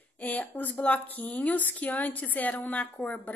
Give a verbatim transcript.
é, os bloquinhos, que antes eram na cor branca.